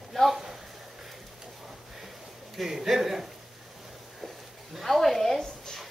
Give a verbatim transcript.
Lột. Okay, David. Now it is.